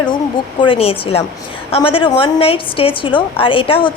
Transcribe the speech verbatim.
Room book করে নিয়েছিলাম। আমাদের ওয়ান নাইট স্টে ছিল আর এটা হচ্ছে